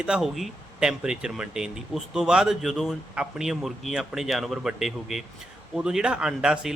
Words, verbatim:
ਇਹ ਤਾਂ ਹੋ ਗਈ ਟੈਂਪਰੇਚਰ ਮੇਨਟੇਨ ਦੀ। ਉਸ ਤੋਂ ਬਾਅਦ ਜਦੋਂ ਆਪਣੀਆਂ ਮੁਰਗੀਆਂ ਆਪਣੇ ਜਾਨਵਰ ਵੱਡੇ ਹੋ ਗਏ, ਉਦੋਂ ਜਿਹੜਾ ਅੰਡਾ ਸੇਲ